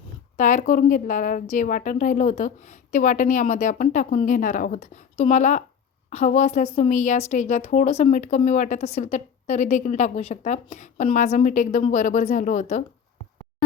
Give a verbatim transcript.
तयार करून घेतला जे वाटण राहिलं होतं ते वाटण यामध्ये आपण टाकून घेणार आहोत। तुम्हाला हवं असल्यास तुम्ही या स्टेजला थोडंसं मीठ कमी वाटत असेल तर तरी देखील टाकू शकता, पण माझं मीठ एकदम बरोबर झालं होतं।